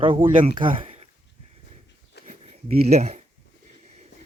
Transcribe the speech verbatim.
прогулянка біля